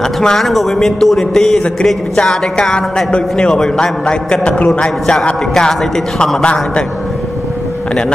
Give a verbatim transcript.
tham ăn nó ngồi miền tu đến ti rồi kia chỉ cha đại ca nó đại đôi khi nào vào đây mình đại cất tập luôn ai mình cha Africa đấy thì thầm mà đang thế